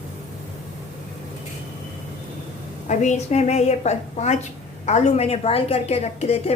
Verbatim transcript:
अभी इसमें मैं ये पांच आलू मैंने बॉयल करके रख दिए थे,